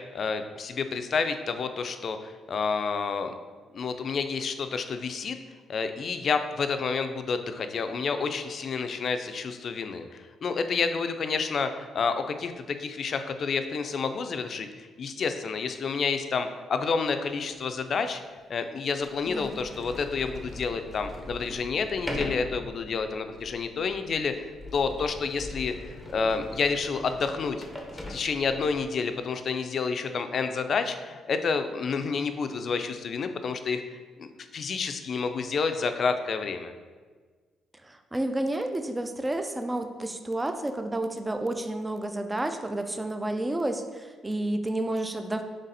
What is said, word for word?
э, себе представить того, то, что, а, ну, вот у меня есть что-то, что висит, э, и я в этот момент буду отдыхать. Я у меня очень сильно начинается чувство вины. Ну, это я говорю, конечно, а, о каких-то таких вещах, которые я, в принципе, могу завершить. Естественно, если у меня есть там огромное количество задач, э, и я запланировал то, что вот это я буду делать там на протяжении этой недели, это я буду делать там на протяжении той недели, то то, что если э, я решил отдохнуть в течение одной недели, потому что я не сделал еще там N задач, это на меня не будет вызывать чувство вины, потому что их физически не могу сделать за краткое время. А не вгоняет ли тебя в стресс сама вот эта ситуация, когда у тебя очень много задач, когда все навалилось, и ты не можешь отдохнуть?